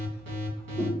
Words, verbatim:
(no speech)